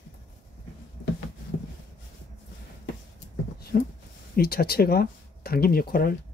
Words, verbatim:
이 자체가 당김 역할을